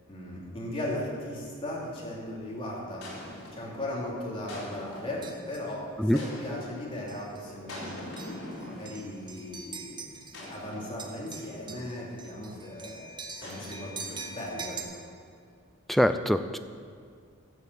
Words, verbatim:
mh, invia all'artista dicendogli guarda, c'è ancora molto da lavorare, però se ti piace l'idea possiamo magari avanzarla insieme, vediamo se se esce qualcosa di bello. Certo.